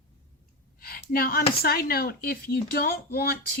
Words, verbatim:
Now, on a side note, if you don't want